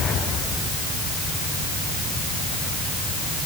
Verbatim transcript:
(no speech)